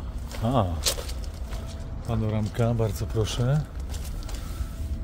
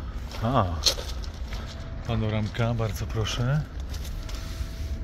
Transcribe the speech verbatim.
A, panoramka, bardzo proszę.